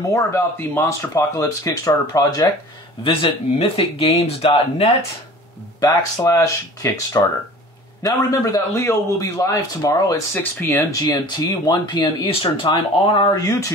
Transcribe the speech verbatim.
More about the Monsterpocalypse Kickstarter project, visit mythicgames.net backslash Kickstarter. Now remember that Leo will be live tomorrow at six p m G M T, one p m Eastern Time on our YouTube